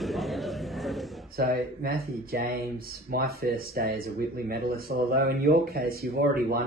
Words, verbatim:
So, Matthew, James, my first day as a Whitley medalist, although in your case you've already won